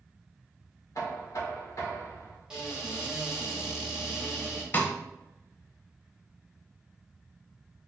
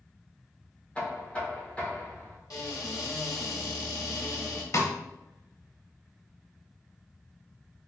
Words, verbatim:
(no speech)